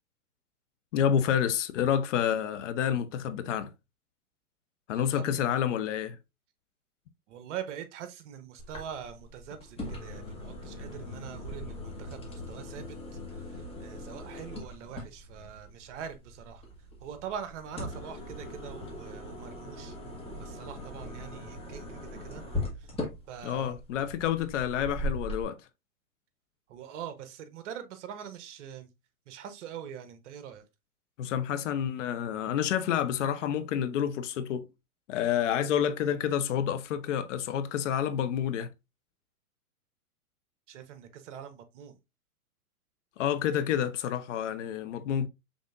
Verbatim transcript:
يا ابو فارس، ايه رايك في اداء المنتخب بتاعنا؟ هنوصل كاس العالم ولا ايه؟ والله بقيت حاسس ان المستوى متذبذب كده، يعني ما عدتش قادر ان انا اقول ان المنتخب مستواه ثابت. آه، سواء حلو ولا وحش فمش عارف بصراحة. هو طبعا احنا معانا صلاح كده كده و- ومرموش، بس صلاح طبعا يعني الكينج كده كده. فهو اه، لا، في جوده لعيبه حلوه دلوقتي. اه بس المدرب بصراحة انا مش مش حاسه قوي، يعني انت ايه رأيك؟ حسام حسن، آه، انا شايف لا بصراحه ممكن نديله فرصته. آه، عايز اقول لك كده كده صعود افريقيا، صعود كاس العالم مضمون يعني. شايف ان كأس العالم مضمون؟ اه، كده كده بصراحه يعني مضمون.